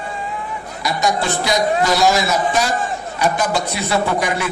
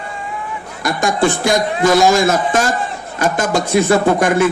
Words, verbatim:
आता कुस्त्या बोलावे लागतात, आता बक्षिसं पुकारली